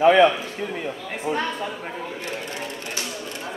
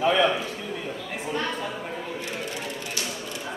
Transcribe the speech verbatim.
Now, yeah, excuse me. Yeah.